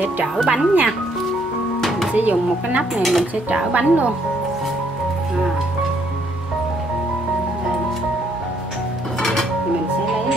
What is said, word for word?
Sẽ trở bánh nha. Mình sẽ dùng một cái nắp này mình sẽ trở bánh luôn. À. Đây. Thì mình sẽ lấy